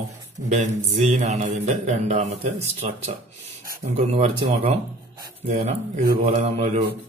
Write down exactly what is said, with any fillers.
Benzene ആണ് അതിന്റെ രണ്ടാമത്തെ സ്ട്രക്ചർ. നമുക്കൊന്ന് വരച്ചു നോക്കാം. ഇതുപോലെ നമ്മളൊരു